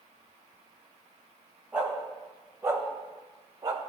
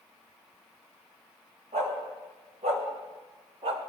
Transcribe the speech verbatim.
(no speech)